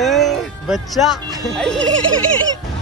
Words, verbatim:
बच्चा